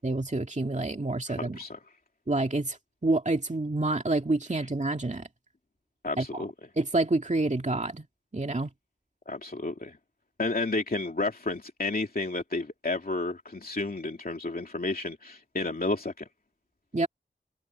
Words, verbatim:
able to accumulate more so than like it's it's my like we can't imagine it. Absolutely. It's like we created God, you know? Absolutely. And and they can reference anything that they've ever consumed in terms of information in a millisecond. Yep.